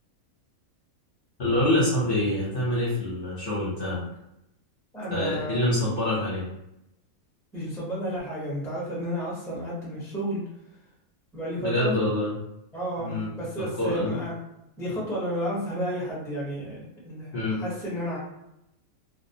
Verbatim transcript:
اللي قول لي يا صاحبي، هتعمل ايه في الشغل بتاعك؟ ايه انا اللي مصبرك عليه؟ مش مصبرني على حاجه. انت عارف ان انا اصلا قعدت من الشغل بقالي بجد فتره. والله. اه امم بس طب بس كو... ما دي خطوه انا لا انصح بيها اي حد يعني. ال- امم حاسس ان انا